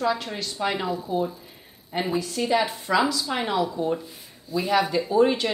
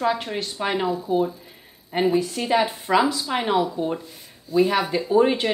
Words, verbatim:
structure is spinal cord, and we see that from spinal cord we have the origin